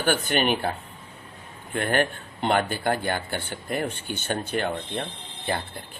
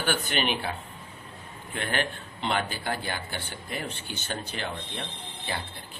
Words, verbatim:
सतत श्रेणी का जो है माध्य का ज्ञात कर सकते हैं, उसकी संचय आवृत्तियां ज्ञात करके।